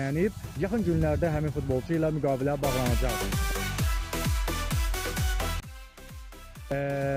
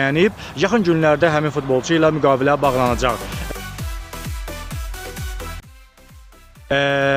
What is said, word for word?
Yaxın günlərdə həmin futbolçu ilə müqavilə bağlanacaq.